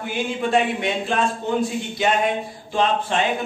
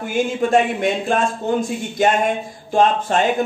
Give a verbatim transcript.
ये नहीं पता कि मेन क्लास कौन सी की क्या है, तो आप सहायक